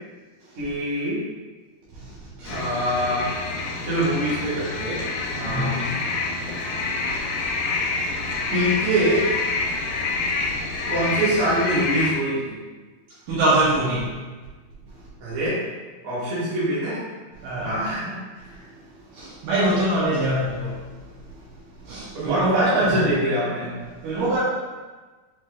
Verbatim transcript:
कि चलो मूवीज पे करते हैं। पीके कौन से साल में रिलीज हुई थी? Two thousand fourteen. अरे ऑप्शंस क्यों देते हैं भाई? वो तो नॉलेज है आपको। कौन सा आंसर दे दिया आपने? फिल्मों का